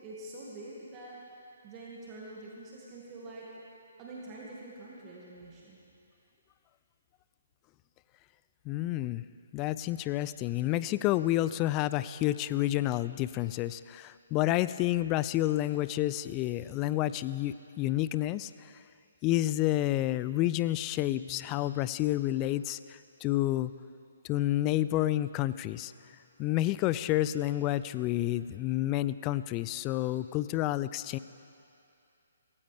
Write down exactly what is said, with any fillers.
it's so big that the internal differences can feel like an entirely different country as a nation. Hmm, that's interesting. In Mexico, we also have a huge regional differences, but I think Brazil languages uh, language u- uniqueness is the region shapes how Brazil relates to to neighboring countries. Mexico shares language with many countries, so cultural exchange